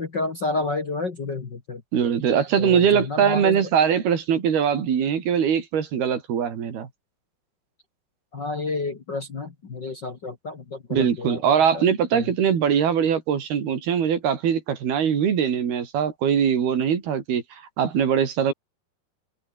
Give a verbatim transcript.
विक्रम साराभाई जो है जुड़े हुए थे। जुड़े थे। अच्छा, तो तो मुझे जनरल लगता है मैंने नॉलेज, सारे प्रश्नों के जवाब दिए हैं, केवल एक प्रश्न गलत हुआ है मेरा। हाँ ये एक प्रश्न है मेरे हिसाब से आपका मतलब गलत बिल्कुल। जवाब और है। आपने पता है कितने बढ़िया बढ़िया क्वेश्चन पूछे हैं, मुझे काफी कठिनाई हुई देने में, ऐसा कोई वो नहीं था कि आपने बड़े सरल